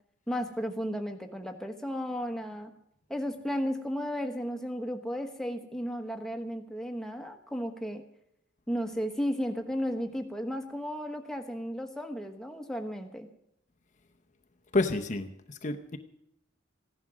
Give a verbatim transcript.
más profundamente con la persona. Esos planes como de verse, no sé, un grupo de seis y no hablar realmente de nada, como que, no sé, sí, siento que no es mi tipo, es más como lo que hacen los hombres, ¿no? Usualmente. Pues sí, sí. Es que